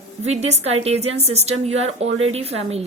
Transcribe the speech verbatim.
With this Cartesian system, you are already familiar.